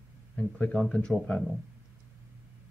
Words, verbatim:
and click on Control Panel.